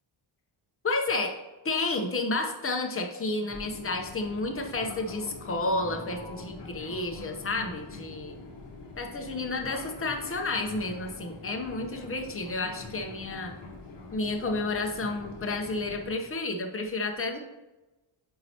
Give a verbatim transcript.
Pois é, tem, tem bastante aqui na minha cidade. Tem muita festa de escola, festa de igreja, sabe? De festa junina dessas tradicionais mesmo, assim. É muito divertido. Eu acho que é a minha, minha comemoração brasileira preferida. Eu prefiro até.